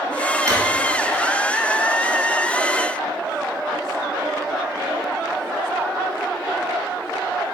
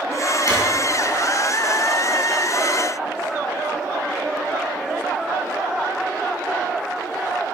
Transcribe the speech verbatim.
(no speech)